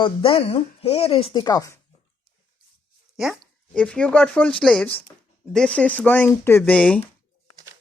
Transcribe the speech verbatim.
So then here is the cuff. Yeah, if you got full sleeves, this is going to be